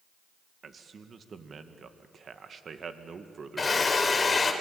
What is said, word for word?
As soon as the men got the cash, they had no further